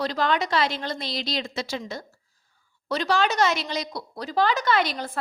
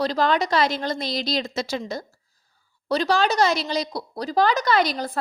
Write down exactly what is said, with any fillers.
ഒരുപാട് കാര്യങ്ങൾ നേടിയെടുത്തിട്ടുണ്ട്. ഒരുപാട് കാര്യങ്ങളെ ഒരുപാട് കാര്യങ്ങൾ